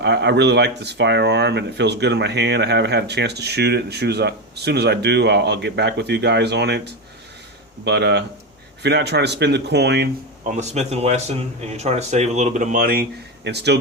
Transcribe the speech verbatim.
I, I really like this firearm, and it feels good in my hand. I haven't had a chance to shoot it, and shoot as, I, as soon as I do, I'll, I'll get back with you guys on it. But uh, if you're not trying to spend the coin on the Smith and Wesson, and you're trying to save a little bit of money and still